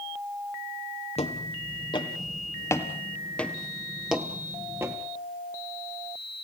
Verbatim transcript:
(no speech)